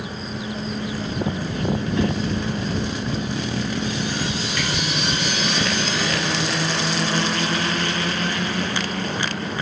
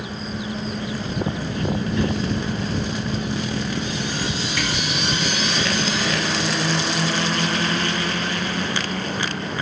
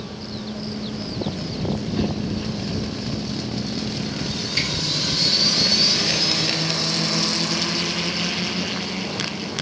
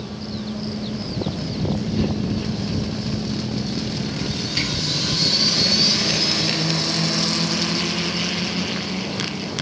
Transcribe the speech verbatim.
(no speech)